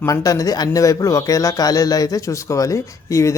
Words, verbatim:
మంట అనేది అన్ని వైపులు ఒకేలా కాలేలా అయితే చూసుకోవాలి. ఈ విధంగా